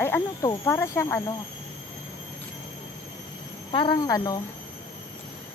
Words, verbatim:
Ay, ano to? Para siyang ano? Parang ano?